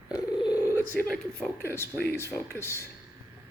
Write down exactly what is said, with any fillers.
Oh, let's see if I can focus. Please focus.